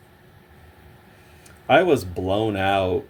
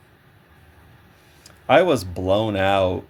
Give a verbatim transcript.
I was blown out